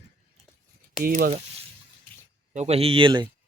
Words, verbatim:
ही बघा तेव्हा ही येल आहे